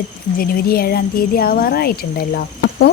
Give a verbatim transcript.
ജനുവരി ഏഴാം തീയതി ആവാറായിട്ടുണ്ടല്ലോ. അപ്പോൾ